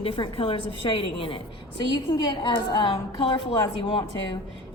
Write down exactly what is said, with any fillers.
different colors of shading in it. So you can get as um, colorful as you want to.